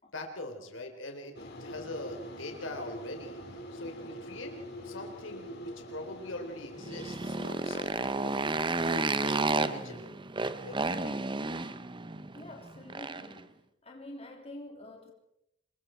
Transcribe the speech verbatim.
patterns, right? And it has a data already, so it will create something which probably already exists, something imaginary, don't you think? Yeah, absolutely. I mean, I think uh,